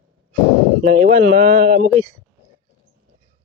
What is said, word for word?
ng iwan mga kamugis.